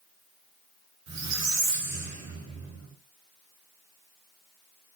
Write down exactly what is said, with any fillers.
(no speech)